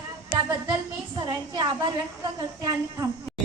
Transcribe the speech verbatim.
त्याबद्दल मी सरांचे आभार व्यक्त करते आणि थांबते.